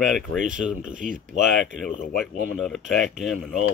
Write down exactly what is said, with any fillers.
Racism because he's black and it was a white woman that attacked him and all